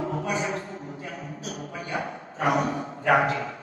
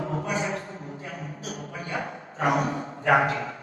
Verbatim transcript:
Rumah saya itu yang untuk rupanya ground grounding.